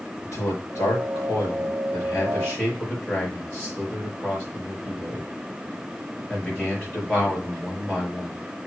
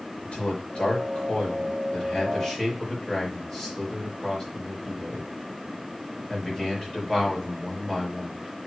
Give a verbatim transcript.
until a dark coil that had the shape of a dragon slithered across the Milky Way and began to devour them one by one.